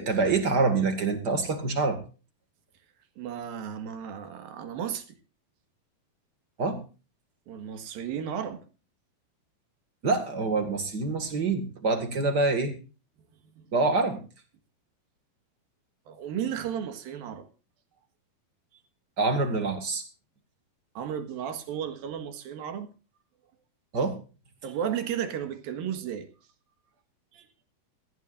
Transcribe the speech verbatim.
انت بقيت عربي لكن انت اصلك مش عربي. ما ما انا مصري، اه. والمصريين عرب. لا، هو المصريين مصريين بعد كده بقى ايه، بقوا عرب. ومين اللي خلى المصريين عرب؟ عمرو بن العاص. عمرو بن العاص هو اللي خلى المصريين عرب؟ اه. طب وقبل كده كانوا بيتكلموا ازاي؟